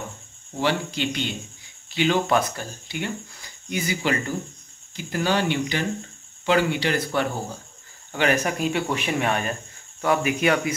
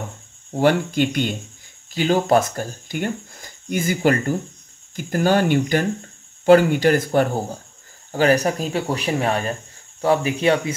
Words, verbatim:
One के P A kilo pascal, ठीक है, इज इक्वल टू कितना न्यूटन पर मीटर स्क्वायर होगा। अगर ऐसा कहीं पे क्वेश्चन में आ जाए तो आप देखिए, आप इस